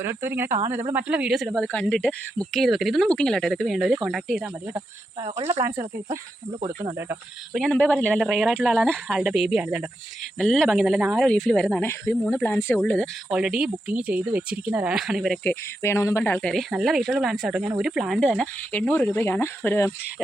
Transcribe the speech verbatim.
ഓരോരുത്തർ ഇങ്ങനെ കാണുന്നത് നമ്മൾ മറ്റുള്ള വീഡിയോസ് ഇടുമ്പോൾ അത് കണ്ടിട്ട് ബുക്ക് ചെയ്ത് വെക്കുന്നത്. ഇതൊന്നും ബുക്കിംഗ് അല്ല കേട്ടോ, ഇതൊക്കെ വേണ്ടവർ കോൺടാക്ട് ചെയ്താൽ മതി കേട്ടോ. ഉള്ള പ്ലാൻസുകളൊക്കെ ഇപ്പോൾ നമ്മൾ കൊടുക്കുന്നുണ്ട് കേട്ടോ. അപ്പോൾ ഞാൻ മുമ്പേ പറഞ്ഞില്ലേ നല്ല റെയർ ആയിട്ടുള്ള ആളാണ്, ആളുടെ ബേബിയാണ് കേട്ടോ. നല്ല ഭംഗി, നല്ല നാരോ ലീഫിൽ വരുന്നതാണ്. ഒരു മൂന്ന് പ്ലാൻസേ ഉള്ളത്, ഓൾറെഡി ബുക്കിംഗ് ചെയ്ത് വെച്ചിരിക്കുന്നവരാണ് ഇവരൊക്കെ, വേണമെന്നും പറഞ്ഞ ആൾക്കാർ. നല്ല റേറ്റുള്ള പ്ലാൻസ് കേട്ടോ. ഞാൻ ഒരു പ്ലാന്റ് തന്നെ എണ്ണൂറ് രൂപയ്ക്കാണ് ഒരു